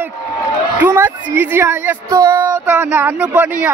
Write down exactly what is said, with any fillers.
too much easy यस्तो त नहान्नु पर्ने